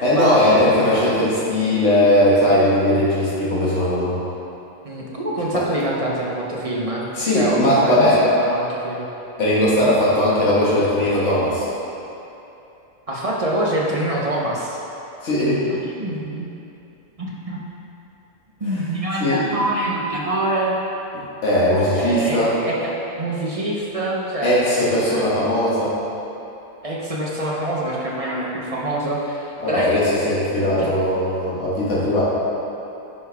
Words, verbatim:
Eh no, e perché una scelta di stile, sai, dei registi come sono loro. Mm, comunque un sacco di cantanti hanno fatto film, eh. Cioè, Sì, ma oltre a Ringo vabbè, Starr ha fatto film. Ringo Starr ha fatto anche la voce del Tonino Thomas. Ha fatto la voce del Tonino Thomas. Sì, Di nome sì, attore, doppiatore, è musicista, eh, è musicista, cioè ex persona famosa. ex persona famosa perché ormai non è più famoso. Però Vabbè, è, adesso si è ritirato a vita privata.